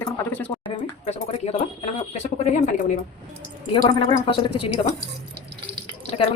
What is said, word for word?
দেখুন কাজু কিশমিশ করে আমি প্রেসার কুকারে ঘিয়ে দেবো, কেন প্রেসার কুকারে আমি কানিকা বনাইবা। ঘিয়ে গরম হওয়ার পরে আমি ফার্স্ট একটু চিনি দেবো, এটা